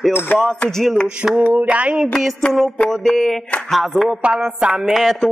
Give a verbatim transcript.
Eu gosto de luxúria, invisto no poder, rasou pra lançamento,